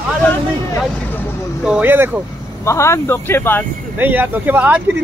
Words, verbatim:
तो ये देखो महान धोखेबाज नहीं यार, धोखेबाज आज के दिन